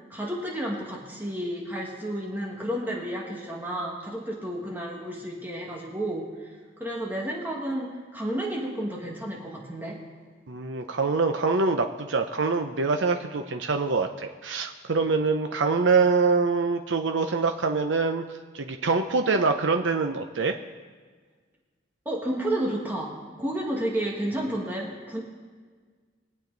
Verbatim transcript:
가족들이랑 또 같이 갈 수 있는 그런 데로 예약해 주잖아. 가족들도 그날 올 수 있게 해 가지고. 그래서 내 생각은 강릉이 쪼끔 더 괜찮을 것 같은데. 음 강릉, 강릉 나쁘지 않 강릉 내가 생각해도 괜찮은 것 같아. 그러면은 강릉 쪽으로 생각하면은 저기 경포대나 그런 데는 어때? 어 경포대도 좋다. 거기도 되게 괜찮던데. 분